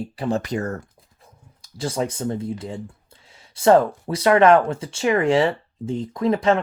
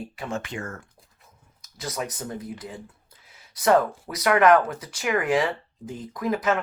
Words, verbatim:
come up here just like some of you did. So we start out with the Chariot, the Queen of Pentacles.